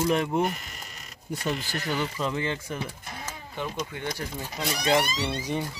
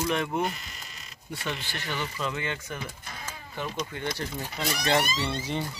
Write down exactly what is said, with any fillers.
bu service station خرابه یک سر کارو کا پیدا چشمه خانه گاز بنزین